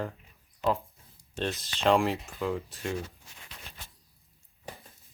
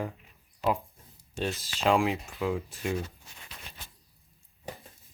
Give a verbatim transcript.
of this Xiaomi Pro two.